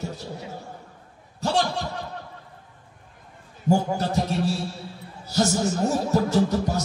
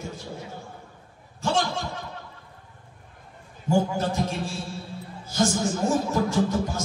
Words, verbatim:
মক্কা থেকে নিয়ে হাজরে মউত পর্যন্ত